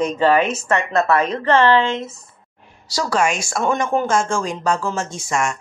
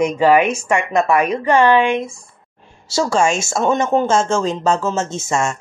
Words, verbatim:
Okay guys, start na tayo guys. So guys, ang una kong gagawin bago magisa